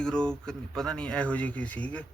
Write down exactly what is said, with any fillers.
ਰੋਗ ਪਤਾ ਨਹੀਂ ਇਹੋ ਜਿਹੀ ਕੀ ਸੀਗੇ।